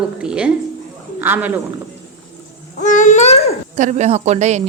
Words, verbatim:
ಹೋಗ್ತೀಯ ಆಮೇಲೆ ಹೋಗೋಣ. ಕರಿಬೇವು ಹಾಕ್ಕೊಂಡೆ ಎಣ್ಣೆ